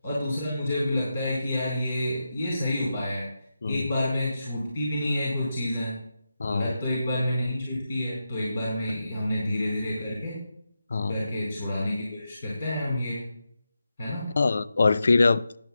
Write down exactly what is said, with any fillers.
और दूसरा मुझे भी लगता है कि यार ये ये सही उपाय है। एक हम्म। बार में छूटती भी नहीं है कुछ चीजें। हाँ। लत तो एक बार में नहीं छूटती है, तो एक बार में हमने धीरे धीरे करके हाँ। करके छुड़ाने की कोशिश करते हैं हम ये, है ना। हाँ और फिर अब